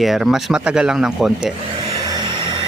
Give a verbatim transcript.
mas matagal lang ng konti.